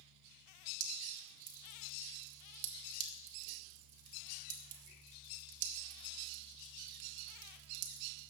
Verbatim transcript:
(no speech)